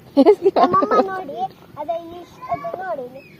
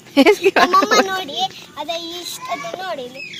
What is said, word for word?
ನೋಡಿ ಅದ ಇಷ್ಟ ನೋಡಿ